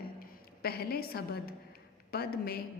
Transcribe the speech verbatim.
पहले शब्द पद में